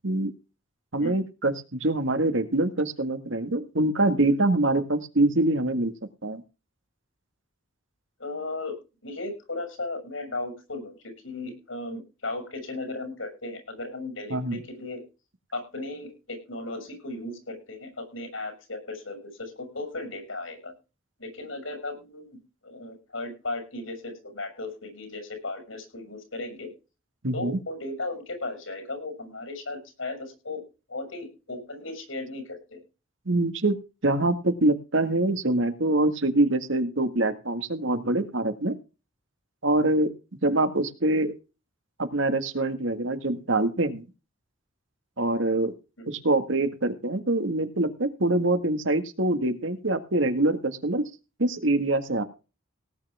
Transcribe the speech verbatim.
कि हमें कस, जो हमारे रेगुलर कस्टमर्स रहेंगे उनका डेटा हमारे पास इजीली हमें मिल सकता है। अ, ये थोड़ा-सा मैं डाउटफुल हूँ क्योंकि अ, क्लाउड किचन अगर हम करते हैं, अगर हम हाँ, डिलीवरी हाँ। के लिए अपनी टेक्नोलॉज़ी को यूज़ करते हैं, अपने ऐप्स या फिर सर्विसेज़ को, तो फिर डेटा आएगा। लेकिन अगर हम अ, थर्ड पार्टी जैसे ज़ोमैटो, स्विगी जैसे पार्टनर्स को यूज़ करेंगे, हुँ, तो हुँ। वो डेटा उनके पास जाएगा, वो हमारे साथ शायद उसको बहुत ही ओपनली शेयर नहीं करते। मुझे जहाँ तक लगता है ज़ोमैटो और स्विगी जैसे दो प्लेटफ़ॉर्म्स हैं बहुत बड़े भारत में, और जब आप उसपे अपना रेस्टोरेंट वगैरह जब डालते हैं और हुँ, उसको ऑपरेट करते हैं, तो मेरे को लगता है थोड़े बहुत इनसाइट्स तो वो देते हैं कि आपके रेगुलर कस्टमर्स किस एरिया से आ